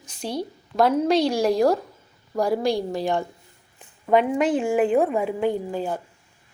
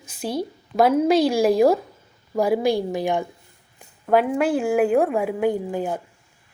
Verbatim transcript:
C. வன்மை இல்லையோர் வறுமையின்மையால். வன்மை இல்லையோர் வறுமையின்மையால்.